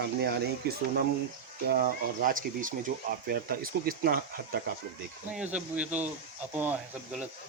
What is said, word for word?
सामने आ रही है कि सोनम और राज के बीच में जो अफेयर था, इसको कितना हद तक आप लोग देख रहे हैं? नहीं, ये सब ये तो अफवाह है, सब गलत है।